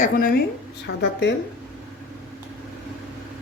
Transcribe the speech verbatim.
এখন আমি সাদা তেল